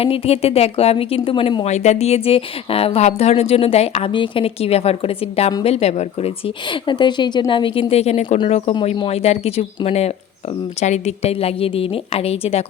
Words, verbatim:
বিরিয়ানি খেতে দেখো আমি কিন্তু মানে ময়দা দিয়ে যে ভাপ ধরানোর জন্য দেয়, আমি এখানে কি ব্যবহার করেছি, ডাম্বেল ব্যবহার করেছি। তো সেই জন্য আমি কিন্তু এখানে কোনো রকম ওই ময়দার কিছু মানে চারিদিকটাই লাগিয়ে দিইনি। আর এই যে দেখো